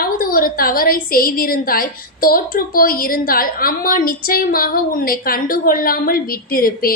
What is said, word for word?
ஏதாவது ஒரு தவறை செய்திருந்தாய், தோற்று போய் இருந்தால் அம்மா நிச்சயமாக உன்னை கண்டுகொள்ளாமல் விட்டிருப்பேன்.